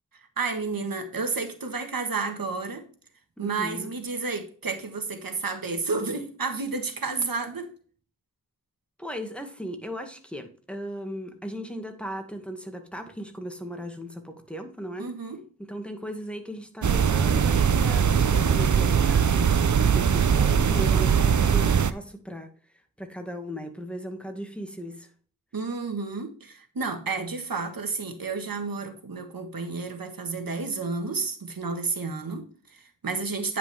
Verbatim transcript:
Ai, menina, eu sei que tu vai casar agora, mas Uhum. me diz aí, o que é que você quer saber sobre a vida de casada? Pois, assim, eu acho que hum, a gente ainda tá tentando se adaptar, porque a gente começou a morar juntos há pouco tempo, não é? Uhum. Então tem coisas aí que a gente tá tentando adaptar, porque a gente começou a morar depois de velho, e tem que abrir espaço pra, pra cada um, né? E por vezes é um bocado difícil isso. Uhum. Não, é de fato, assim, eu já moro com meu companheiro, vai fazer dez anos no final desse ano, mas a gente